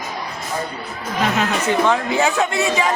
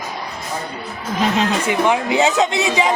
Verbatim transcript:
Si Barbie. Ah, sabi ni Jan.